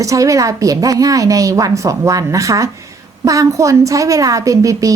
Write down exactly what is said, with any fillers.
จะใช้เวลาเปลี่ยนได้ง่ายในวันสองวันนะคะบางคนใช้เวลาเป็นปี